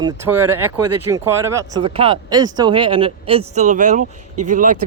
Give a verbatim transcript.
the Toyota Aqua that you inquired about. So the car is still here and it is still available. If you'd like to